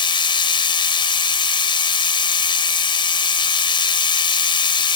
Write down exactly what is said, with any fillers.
(no speech)